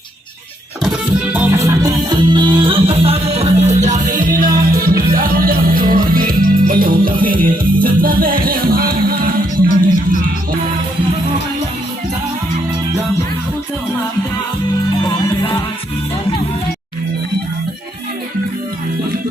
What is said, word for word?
(no speech)